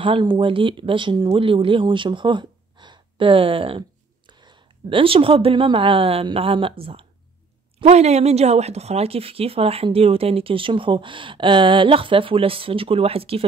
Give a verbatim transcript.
نهار الموالي باش نوليو ليه ونشمخوه ب نشمخوه بالماء مع مع ماء زار. وهنايا من جهه واحده اخرى كيف كيف راح نديرو تاني كي نشمخو آه الخفاف ولا السفنج، كل واحد كيف